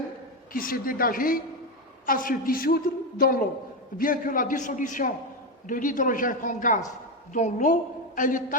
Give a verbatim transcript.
qui s'est dégagé à se dissoudre dans l'eau, bien que la dissolution de l'hydrogène comme gaz dans l'eau, elle est